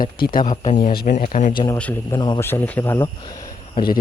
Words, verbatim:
তিতা ভাবটা নিয়ে আসবেন। একানের জন্য অবশ্যই লিখবেন, অমাবস্যা লিখলে ভালো। আর যদি